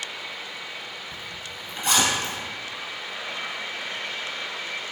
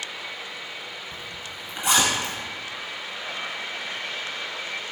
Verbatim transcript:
(no speech)